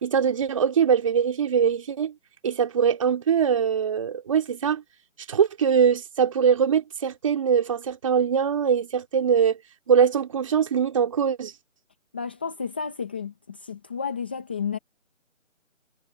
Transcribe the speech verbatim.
histoire de dire: «OK, bah, je vais vérifier, je vais vérifier» et ça pourrait un peu, heu ouais, c'est ça. Je trouve que ça pourrait remettre certaines, enfin, certains liens et certaines, heu, relations de confiance limite en cause. Bah, je pense c'est ça, c'est que t si toi déjà tu es une